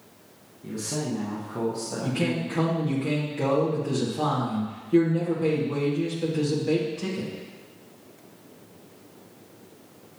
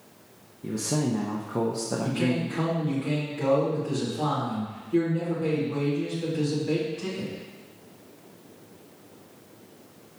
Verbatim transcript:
You were saying now, of course, that you can't come and you can't go, but there's a fine. You're never paid wages, but there's a bait ticket.